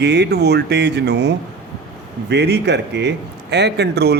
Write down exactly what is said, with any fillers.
gate voltage ਨੂੰ very ਕਰਕੇ ਇਹ ਕੰਟਰੋਲ